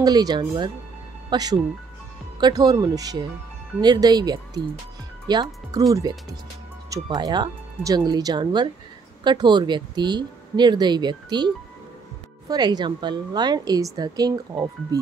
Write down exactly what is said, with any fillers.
जंगली जानवर, पशु, कठोर मनुष्य, निर्दयी व्यक्ति या क्रूर व्यक्ति। चौपाया जंगली जानवर, कठोर व्यक्ति, निर्दयी व्यक्ति। For example, lion is the king of beast.